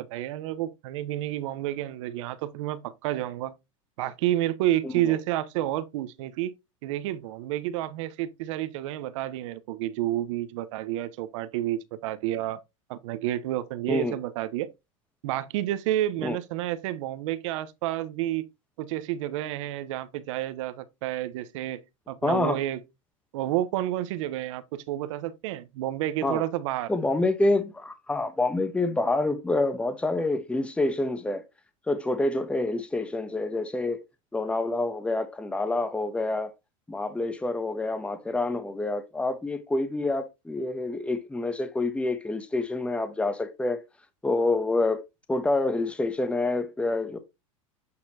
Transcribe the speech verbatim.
बताइए यार मेरे को खाने पीने की बॉम्बे के अंदर, यहाँ तो फिर मैं पक्का जाऊंगा। बाकी मेरे को एक चीज हम्म, ऐसे आपसे और पूछनी थी कि देखिए बॉम्बे की तो आपने ऐसे इतनी सारी जगहें बता दी मेरे को, कि जुहू बीच बता दिया, चौपाटी बीच बता दिया, अपना गेटवे ऑफ इंडिया, ये सब हम्म, बता दिया। बाकी जैसे हम्म, मैंने सुना है ऐसे बॉम्बे के आसपास भी कुछ ऐसी जगहें हैं जहाँ पे जाया जा सकता है, जैसे अपना वो हाँ एक, वो कौन कौन सी जगह है, आप कुछ वो बता सकते हैं बॉम्बे के हाँ। थोड़ा सा बाहर। तो बॉम्बे के हाँ बॉम्बे के बाहर अ, बहुत सारे हिल स्टेशंस हैं। तो छोटे छोटे हिल स्टेशंस है, जैसे लोनावला हो गया, खंडाला हो गया, महाबलेश्वर हो गया, माथेरान हो गया। तो आप ये कोई भी आप ये एक में से कोई भी एक हिल स्टेशन में आप जा सकते हैं। तो अ, छोटा हिल स्टेशन है, अ, जो